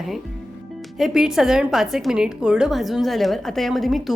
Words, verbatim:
आहे. हे पीठ साधारण पाच एक मिनिट कोरडं भाजून झाल्यावर आता यामध्ये मी तूप